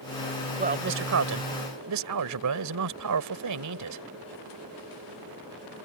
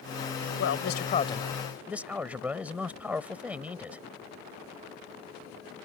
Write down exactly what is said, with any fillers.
Well, Mister Carlton, this algebra is a most powerful thing, ain't it?